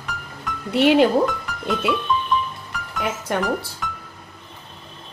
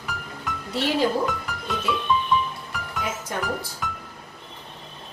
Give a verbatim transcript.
দিয়ে নেব এতে এক চামচ